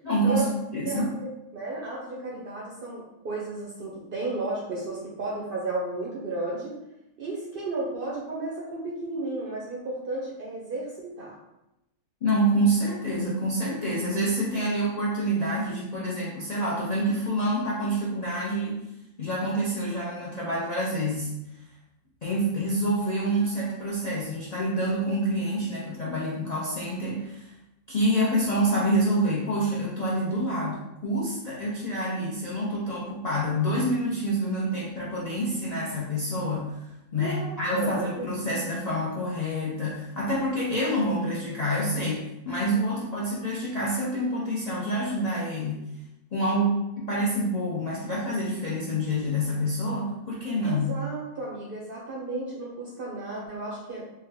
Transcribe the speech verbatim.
Não, com Então, certeza. né, ato de caridade são coisas assim que tem, lógico, pessoas que podem fazer algo muito grande, e se quem não pode, começa com pequenininho, mas o importante é exercitar. Não, com certeza, com certeza. Às vezes você tem ali a oportunidade de, por exemplo, sei lá, tô vendo que fulano tá com dificuldade, já aconteceu já no meu trabalho várias vezes. Em resolver um certo processo. A gente está lidando com um cliente, né, que eu trabalhei com call center, que a pessoa não sabe resolver. Poxa, eu tô ali do lado. Custa eu tirar ali, se eu não tô tão ocupada, dois minutinhos do meu tempo para poder ensinar essa pessoa, né? A eu fazer o Exato. processo da forma correta. Até porque eu não vou me prejudicar, eu sei, mas o outro pode se prejudicar. Se eu tenho o potencial de ajudar ele com algo que parece bobo, mas que vai fazer diferença no dia a dia dessa pessoa, por que não? Exato, amiga, exatamente, não custa nada. Eu acho que é